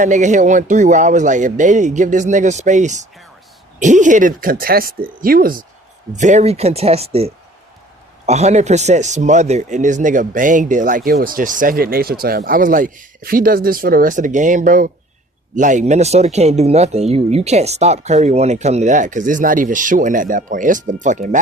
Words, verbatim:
That nigga hit one three where I was like, if they didn't give this nigga space, he hit it contested. He was very contested, one hundred percent smothered, and this nigga banged it like it was just second nature to him. I was like, if he does this for the rest of the game, bro, like Minnesota can't do nothing. You you can't stop Curry when it comes to that because it's not even shooting at that point. It's the fucking